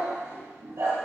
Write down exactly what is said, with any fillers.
(no speech)